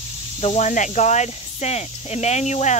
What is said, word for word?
the one that God sent, Emmanuel.